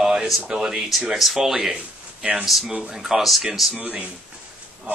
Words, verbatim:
uh, its ability to exfoliate and smooth and cause skin smoothing.